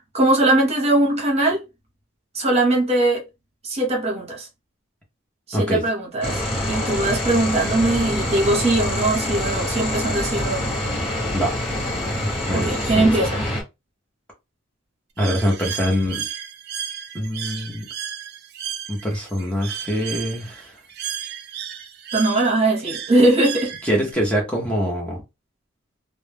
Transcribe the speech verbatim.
Como solamente es de un canal, solamente siete preguntas. Ok, Siete preguntas. Y tú vas preguntándome y te digo sí o no, sí o no. Siempre son de sí o va. no. Ok, Bueno, ¿quién empieza? a ver, déjame pensar en mm, un personaje. Pero no me lo vas a decir. ¿Quieres que sea como